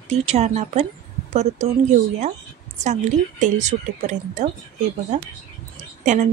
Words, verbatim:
ती छान आपण परतवून घेऊया चांगली तेल सुटेपर्यंत. हे बघा त्यानंतर